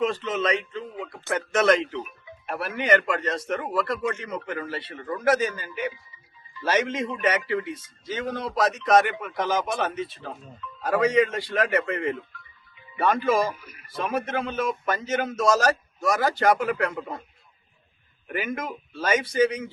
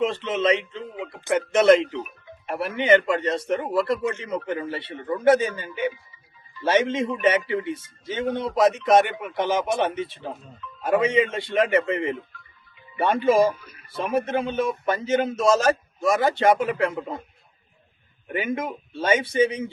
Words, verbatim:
Coast లో light, ఒక పెద్ద లైటు, అవన్నీ ఏర్పాటు చేస్తారు. ఒక కోటి ముప్పై రెండు లక్షలు. రెండోది ఏంటంటే లైవ్లీహుడ్ యాక్టివిటీస్, జీవనోపాధి కార్యకలాపాలు అందించడం, అరవై ఏడు లక్షల డెబ్బై వేలు. దాంట్లో సముద్రంలో పంజరం ద్వారా ద్వారా చేపల పెంపకం, రెండు లైఫ్ సేవింగ్